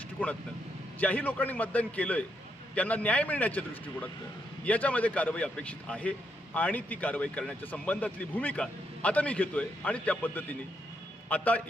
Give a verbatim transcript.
दृष्टिकोनातनं ज्याही लोकांनी मतदान केलंय त्यांना न्याय मिळण्याच्या दृष्टिकोनातनं याच्यामध्ये कारवाई अपेक्षित आहे आणि ती कारवाई करण्याच्या संबंधातली भूमिका आता मी घेतोय आणि त्या पद्धतीने आता